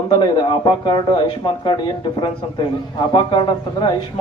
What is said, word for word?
ಗೊಂದಲ ಇದೆ. Aaba card Ayushman card ಏನ್ ಡಿಫರೆನ್ಸ್ ಅಂತ ಹೇಳಿ. ಆಭಾ ಕಾರ್ಡ್ ಅಂತಂದ್ರೆ ಆಯುಷ್ಮಾನ್